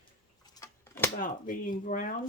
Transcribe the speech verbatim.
about being brown.